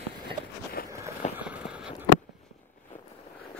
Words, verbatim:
(no speech)